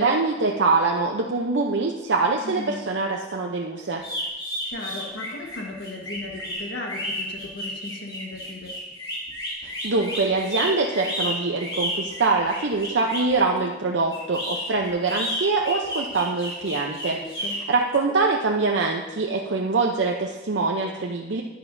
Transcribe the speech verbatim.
Le rendite calano dopo un boom iniziale se le persone restano deluse. Chiaro, ma come fanno quelle aziende a recuperare fiducia dopo recensioni negative? Dunque le aziende cercano di riconquistare la fiducia migliorando il prodotto, offrendo garanzie o ascoltando il cliente. Raccontare i cambiamenti e coinvolgere testimonial credibili